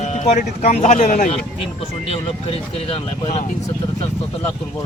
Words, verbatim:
क्वालिटीत काम झालेलं नाही तीन पासून डेव्हलप करीत करीत आणलाय. पहिला तीन सत्तर चालतो, आता लातूर